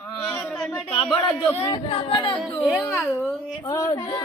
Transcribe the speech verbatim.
kabaddi